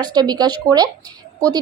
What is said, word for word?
কাজটা বিকাশ করে প্রতি